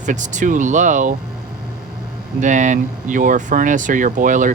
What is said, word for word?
If it's too low, then your furnace or your boiler